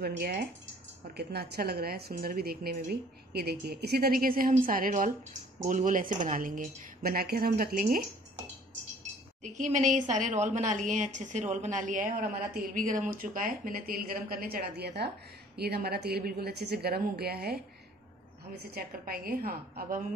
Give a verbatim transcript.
बन गया है और कितना अच्छा लग रहा है, सुंदर भी देखने में भी। ये देखिए, इसी तरीके से हम सारे रोल गोल गोल ऐसे बना लेंगे, बना कर हम रख लेंगे। देखिए मैंने ये सारे रोल बना लिए हैं, अच्छे से रोल बना लिया है और हमारा तेल भी गर्म हो चुका है। मैंने तेल गर्म करने चढ़ा दिया था, ये हमारा तेल बिल्कुल अच्छे से गर्म हो गया है। हम इसे चेक कर पाएंगे। हाँ, अब हम